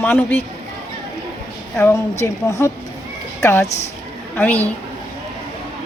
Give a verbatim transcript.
মানবিক এবং যে মহৎ কাজ আমি